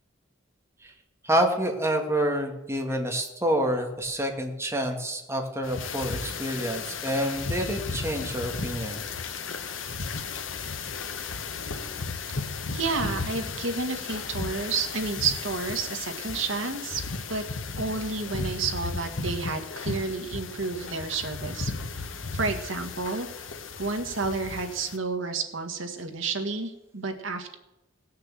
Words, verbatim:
Have you ever given a store a second chance after a poor experience and did it change your opinion? Yeah, I've given a few tours, I mean stores, a second chance, but only when I saw that they had clearly improved their service. For example, one seller had slow responses initially, but after